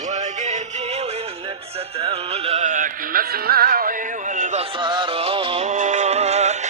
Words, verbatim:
وجهتي والنفس تملك مسمعي والبصر